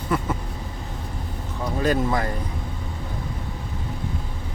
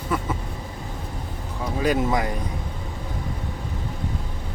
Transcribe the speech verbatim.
ของเล่นใหม่